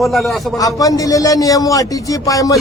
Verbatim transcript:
आपण दिलेल्या नियम अटीची पायमल्ली